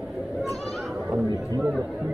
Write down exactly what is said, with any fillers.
감리 등록을